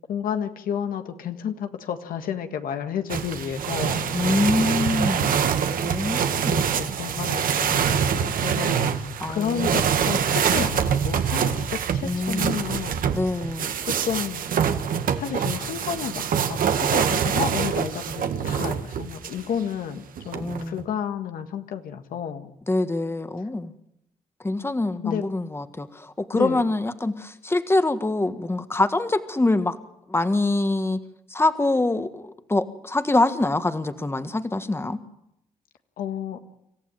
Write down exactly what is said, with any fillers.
공간을 비워 놔도 괜찮다고 저 자신에게 말을 해 주기 위해서 음. 그렇게 했었던 것 같아요. 그런 게 아. 어떻게 처음에는 네. 쪼끔 사실 저는 순서는 막 오늘 날짜 이거는 좀 음. 불가능한 성격이라서 네네. 어. 괜찮은 근데 방법인 것 같아요. 어 네. 그러면은 약간 실제로도 뭔가 가전제품을 막 많이 사고 또 사기도 하시나요? 가전제품을 많이 사기도 하시나요? 어.